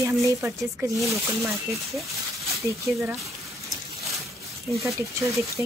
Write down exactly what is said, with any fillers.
ये हमने परचेज़ करी है लोकल मार्केट से। देखिए ज़रा इनका टेक्सचर देखते हैं।